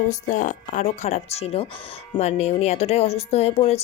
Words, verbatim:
অবস্থা আরও খারাপ ছিল, মানে উনি এতটাই অসুস্থ হয়ে পড়েছে